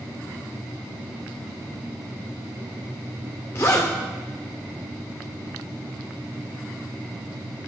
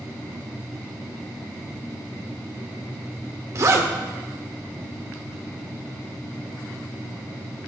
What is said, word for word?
(no speech)